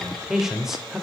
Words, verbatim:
Patients have